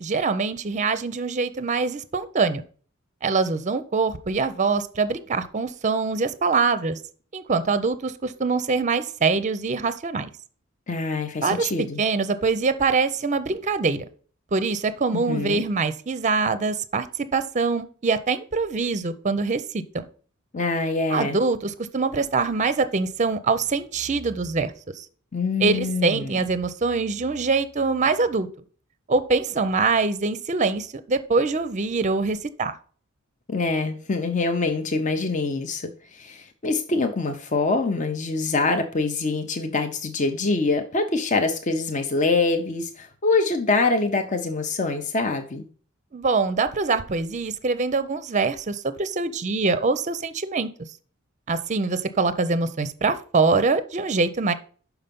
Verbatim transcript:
geralmente reagem de um jeito mais espontâneo. Elas usam o corpo e a voz para brincar com os sons e as palavras, enquanto adultos costumam ser mais sérios e racionais. Ai, faz Para os sentido. pequenos, a poesia parece uma brincadeira. Por isso, é comum ver Uhum. mais risadas, participação e até improviso quando recitam. Ai, é. Adultos costumam prestar mais atenção ao sentido dos versos. Eles sentem Hum. as emoções de um jeito mais adulto, ou pensam mais em silêncio depois de ouvir ou recitar. É, realmente, eu imaginei isso. Mas tem alguma forma de usar a poesia em atividades do dia a dia para deixar as coisas mais leves ou ajudar a lidar com as emoções, sabe? Bom, dá para usar poesia escrevendo alguns versos sobre o seu dia ou seus sentimentos. Assim, você coloca as emoções para fora de um jeito mais